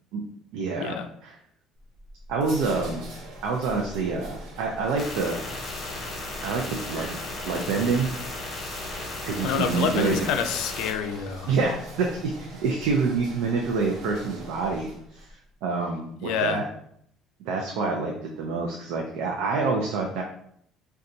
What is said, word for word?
Yeah. Yeah. I was, um, I was honestly, uh, I I like the I like the blood blood bending 'cause I you don't know, can bloodbending's manipulate kinda scary, though. Yeah, if you you can manipulate a person's body, um, with Yeah. that. That's why I liked it the most 'cause, like, I I always thought that